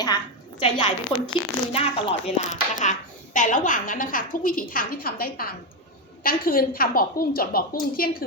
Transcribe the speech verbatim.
นะคะใจใหญ่เป็นคนคิดลุยหน้าตลอดเวลานะคะแต่ระหว่างนั้นนะคะทุกวิถีทางที่ทำได้ตังค์กลางคืนทำบ่อกุ้งจดบ่อกุ้งเที่ยงคืน